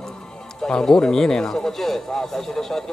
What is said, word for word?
あ、ゴール見えねえな。